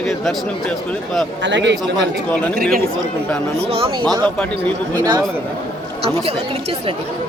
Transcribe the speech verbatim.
దర్శనం చేసుకుని సంపాదించుకోవాలని మేము కోరుకుంటున్నాను. మాతో పాటు మీకు నమస్తే.